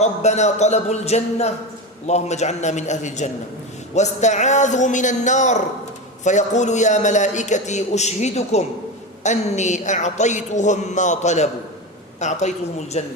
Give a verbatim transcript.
ربنا طلبوا الجنة اللهم اجعلنا من أهل الجنة واستعاذوا من النار فيقول يا ملائكتي أشهدكم أني أعطيتهم ما طلبوا أعطيتهم الجنة